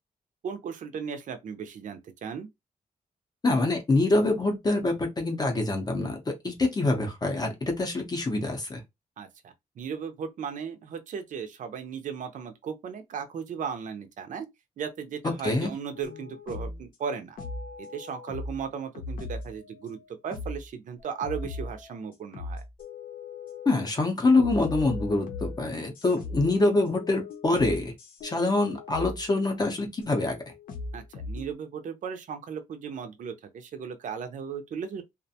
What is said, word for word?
কোন কৌশলটা নিয়ে আসলে আপনি বেশি জানতে চান? না মানে নীরবে ভোট দেওয়ার ব্যাপারটা কিন্তু আগে জানতাম না। তো এইটা কিভাবে হয়? আর এটাতে আসলে কি সুবিধা আছে? আচ্ছা, নীরবে ভোট মানে হচ্ছে যে সবাই নিজের মতামত গোপনে কাগজে বা অনলাইনে জানায়, যাতে যেটা ওকে। হয় যে অন্যদেরও কিন্তু প্রভাব পড়ে না। এতে সংখ্যালঘু মতামতও কিন্তু দেখা যায় যে গুরুত্ব পায়, ফলে সিদ্ধান্ত আরো বেশি ভারসাম্যপূর্ণ হয়। হ্যাঁ, সংখ্যালঘু মতামত গুরুত্ব পায়। তো নীরবে ভোটের পরে সাধারণ আলোচনাটা আসলে কিভাবে আগায়? আচ্ছা, নীরবে ভোটের পরে সংখ্যালঘু যে মতগুলো থাকে সেগুলোকে আলাদাভাবে তুলে ধরে